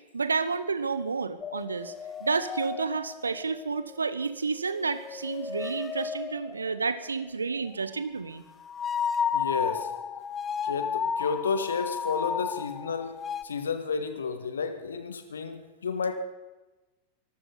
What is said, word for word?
But I want to know more on this. Does Kyoto have special foods for each season? That seems really interesting to uh, that seems really interesting to me. Yes, Kyoto, Kyoto chefs follow the seasonal seasons very closely. Like in spring, you might